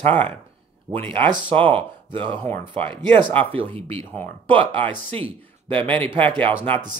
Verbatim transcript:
time when he, I saw the Horn fight. Yes, I feel he beat Horn, but I see that Manny Pacquiao is not the same.